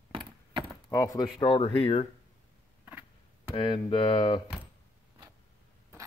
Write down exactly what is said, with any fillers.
off of the starter here, and uh,